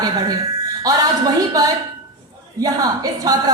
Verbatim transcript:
बढ़े और आज वहीं पर यहाँ इस छात्रा